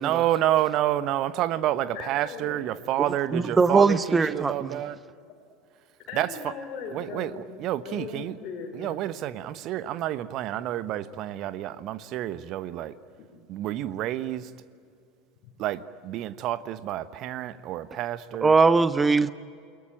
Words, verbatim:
No, no, no, no. I'm talking about like a pastor, your father. Did your the father Holy Spirit taught me. God? That's fun. Wait, wait. Yo, Key, can you... Yo, wait a second. I'm serious. I'm not even playing. I know everybody's playing, yada, yada. I'm serious, Joey. Like, were you raised, like, being taught this by a parent or a pastor? Oh, I was raised